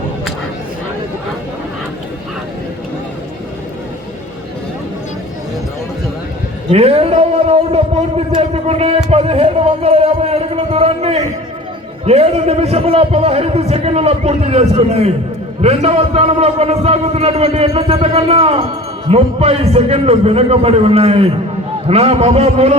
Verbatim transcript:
ఏడవ రౌండ్ పూర్తి చేసుకున్నాయి. పదిహేడు వందల యాభై అడుగుల దూరాన్ని ఏడు నిమిషముల పదహైదు సెకండ్లలో పూర్తి చేసుకున్నాయి. రెండవ స్థానంలో కొనసాగుతున్నటువంటి ఎడ్ల జత కన్నా ముప్పై సెకండ్లు వెనుకబడి ఉన్నాయి. నా బాబా